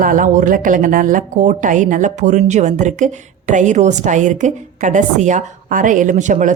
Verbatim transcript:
அதெல்லாம் உருளைக்கிழங்கு நல்லா கோட்டாகி நல்லா பொரிஞ்சு வந்திருக்கு, ட்ரை ரோஸ்ட் ஆகிருக்கு. கடைசியாக அரை எலுமிச்சம்பழம்